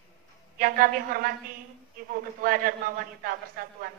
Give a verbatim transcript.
Yang kami hormati Ibu Ketua Dharma Wanita Persatuan